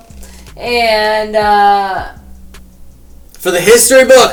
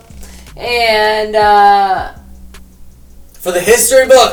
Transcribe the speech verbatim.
And, uh... for the history book,